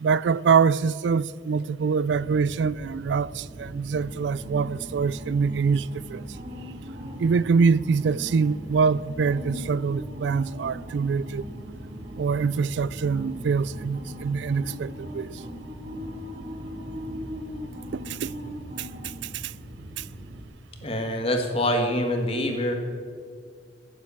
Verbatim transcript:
Backup power systems, multiple evacuation and routes, and decentralized water storage can make a huge difference. Even communities that seem well prepared can struggle if plans are too rigid or infrastructure fails in, in unexpected ways. And that's why human behavior